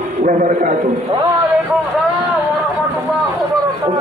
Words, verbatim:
wabarakatuh. Waalaikumsalam warahmatullahi wabarakatuh.